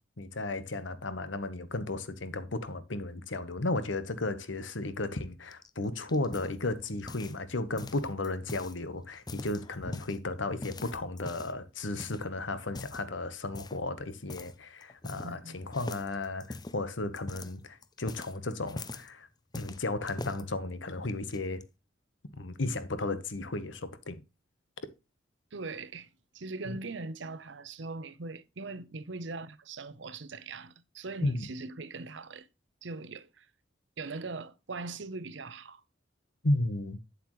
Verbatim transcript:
你在加拿大嘛，那么你有更多时间跟不同的病人交流，那我觉得这个其实是一个挺不错的一个机会嘛，就跟不同的人交流，你就可能会得到一些不同的知识，可能他分享他的生活的一些呃情况啊，或者是可能就从这种嗯交谈当中，你可能会有一些嗯意想不到的机会也说不定。对。其实跟病人交谈的时候，你会因为你会知道他的生活是怎样的，所以你其实可以跟他们就有有那个关系会比较好。嗯，